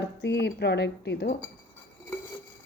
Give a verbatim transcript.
ಆರ್ತಿ product ಇದು.